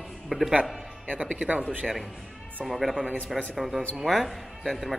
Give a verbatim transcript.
berdebat ya, tapi kita untuk sharing. Semoga dapat menginspirasi teman-teman semua, dan terima kasih.